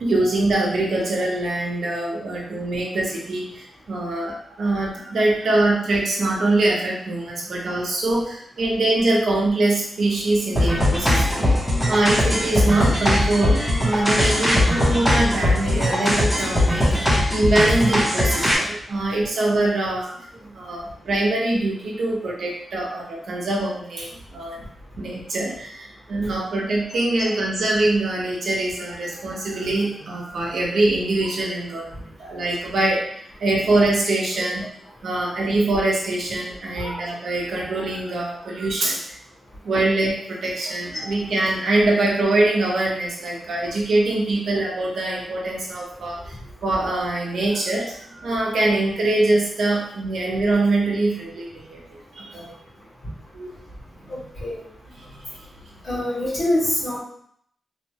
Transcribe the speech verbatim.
using the agricultural land uh, uh, to make the city, uh, uh, that uh, threats not only affect humans but also endanger countless species in the ecosystem. Uh, if it is not controlled, uh, then it will damage, uh, then it uh, may imbalance the ecosystem. Uh, it's our uh, uh, primary duty to protect uh, or conserve our na- uh, nature. Now, protecting and conserving uh, nature is a responsibility of uh, every individual and government. Like by afforestation, uh, reforestation, and uh, by controlling uh, pollution, wildlife protection, we can, and by providing awareness, like uh, educating people about the importance of uh, for, uh, nature, uh, can encourage us the environmentally friendly behavior. Okay. Uh, nature is not